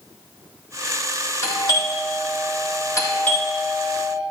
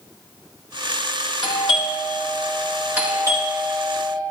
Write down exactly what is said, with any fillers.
(no speech)